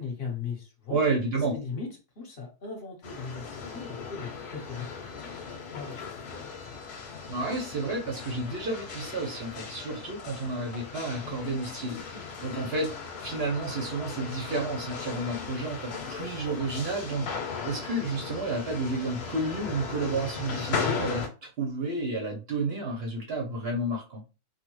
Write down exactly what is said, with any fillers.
américain, mais souvent, Ouais, ces évidemment. limites poussent à inventer des nouvelles stratégies pour éviter des préconisations inréalistes. Ouais, c'est vrai parce que j'ai déjà vécu ça aussi en fait, surtout quand on n'arrivait pas à accorder nos styles. Donc en fait, finalement, c'est souvent cette différence hein, qui rend un projet encore plus original. Donc, est-ce que justement, il n'y a pas des exemples connus où une collaboration difficile, elle a trouvé et elle a donné un résultat vraiment marquant?